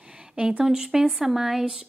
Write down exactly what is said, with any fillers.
Então dispensa mais